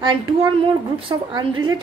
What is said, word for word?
and two or more groups of unrelated